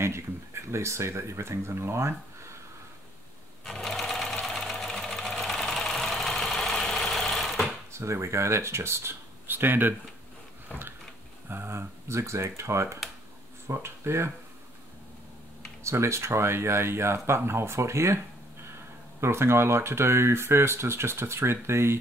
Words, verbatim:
and you can at least see that everything's in line. So there we go, that's just standard uh, zigzag type foot there. So let's try a uh, buttonhole foot here. Little thing I like to do first is just to thread the